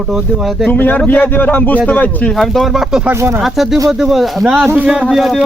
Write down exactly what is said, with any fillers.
তুমি আর বিয়ে দিও আমি বুঝতে পারছি, আমি তোমার বাপ তো থাকবো না। আচ্ছা দিব দিব না, তুমি আর বিয়ে দিও।